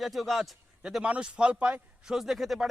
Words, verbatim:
জাতীয় গাছ যাতে মানুষ ফল পায়, সজনে খেতে পারে।